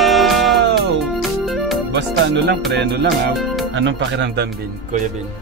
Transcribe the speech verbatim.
Basta ano lang, pre, ano lang ha. Anong pakiramdam, Bin? Kuya Bin?